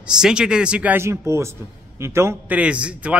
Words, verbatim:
cento e oitenta e cinco reais de imposto. Então,